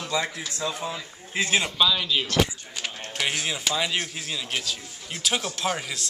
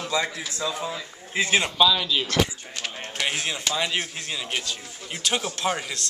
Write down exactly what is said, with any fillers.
Black dude's cell phone. He's gonna find you. Okay, he's gonna find you. He's gonna get you. You took apart his